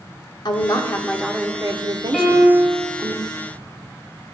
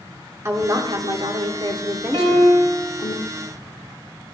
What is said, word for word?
I will not have my daughter encourage an adventure. Um,